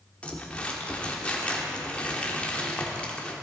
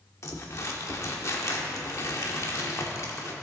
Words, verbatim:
(no speech)